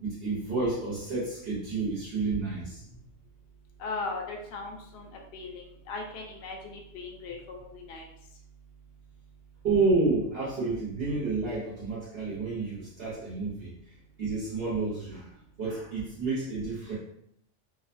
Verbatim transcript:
with a voice or set schedule is really nice. Ah, that sounds um, appealing. I can imagine it being great for movie nights. Oh, absolutely. Dimming the light automatically when you start a movie is a small luxury, but it makes a difference.